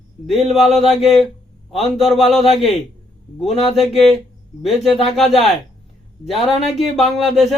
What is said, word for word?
দিল ভালো থাকে, অন্তর ভালো থাকে, গুনাহ থেকে বেঁচে থাকা যায়। যারা নাকি বাংলাদেশে